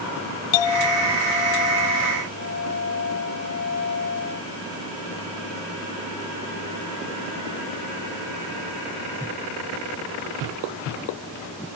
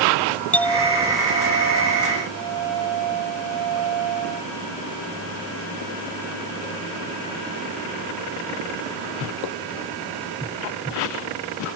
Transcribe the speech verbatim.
(no speech)